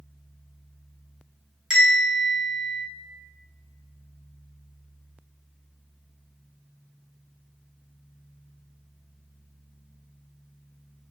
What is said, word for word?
(no speech)